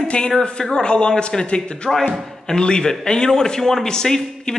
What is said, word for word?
container, figure out how long it's gonna take to dry, and leave it. And you know what, if you wanna be safe, even